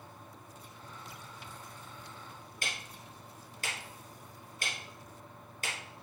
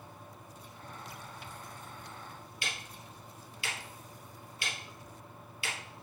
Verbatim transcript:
(no speech)